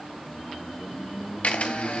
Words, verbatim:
(no speech)